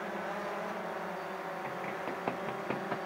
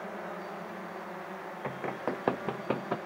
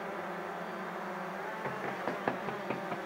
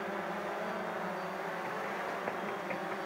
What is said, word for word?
(no speech)